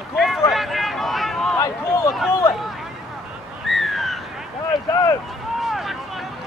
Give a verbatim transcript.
Call for it. Hey, call it, call it. Go, go.